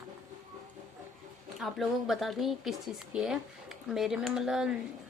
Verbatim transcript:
आप लोगों को बता दूँ किस चीज़ की है। मेरे में मतलब